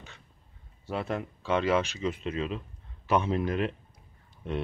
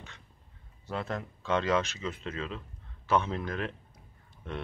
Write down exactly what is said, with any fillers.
Zaten kar yağışı gösteriyordu. Tahminleri